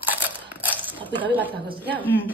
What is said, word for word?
tapi tapi pas bagus ya. Hmm.